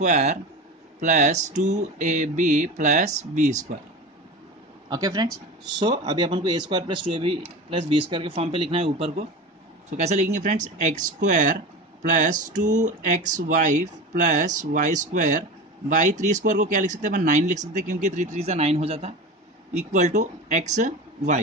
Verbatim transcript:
square plus to A B plus b square. Okay friends, सो अभी अपन को a square plus to A B plus b square के form पे लिखना है ऊपर को. सो so, कैसे लिखेंगे friends? x square plus to x Y plus y square by three square को क्या लिख सकते हैं अपन? नाइन लिख सकते हैं, क्योंकि थ्री थ्री से नाइन हो जाता है, इक्वल टू एक्स वाई.